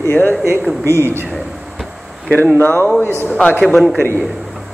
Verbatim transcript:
यह एक बीज है। कह रहे नाउ इस आंखें बंद करिए,